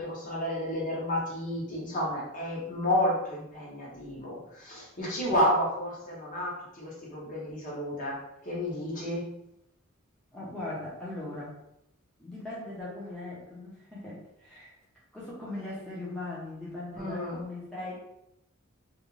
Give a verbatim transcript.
possono avere delle dermatiti, insomma è molto impegnativo. Il Chihuahua forse non ha tutti questi problemi di salute. Che mi dici? Ma guarda, allora, dipende da come è, sono come gli esseri umani, dipende da Mm, come sei